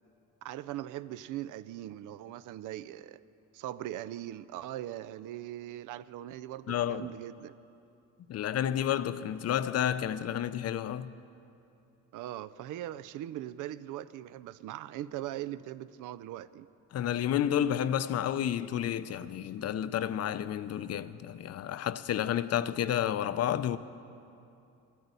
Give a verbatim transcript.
عارف انا بحب شيرين القديم اللي هو مثلا زي صبري قليل، اه يا ليل، عارف الاغنيه دي برضو جامده اه، جدا. الأغاني دي برضو كانت في الوقت ده، كانت الأغاني دي حلوة أوي. اه فهي بقى شيرين بالنسبه لي دلوقتي بحب اسمعها. انت بقى ايه اللي بتحب تسمعه دلوقتي؟ أنا اليومين دول بحب أسمع أوي تو ليت، يعني ده اللي ضارب معايا اليومين دول جامد، يعني حاطط الأغاني بتاعته كده ورا بعض.